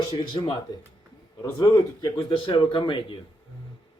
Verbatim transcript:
віджимати. Розвели тут якусь дешеву комедію.